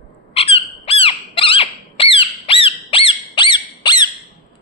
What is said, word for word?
(no speech)